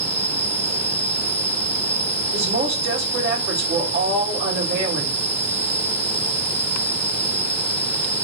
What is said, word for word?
His most desperate efforts were all unavailing.